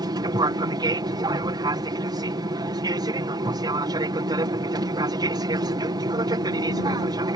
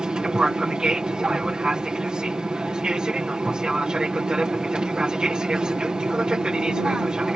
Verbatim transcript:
Apart from the gate to everyone has secrecy. Ieri sera non possiamo lasciare il contatore per i più casi igienici del sedutico, certo di rischio.